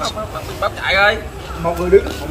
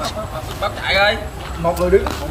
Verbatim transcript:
Bắp chạy ơi. Một người đứng.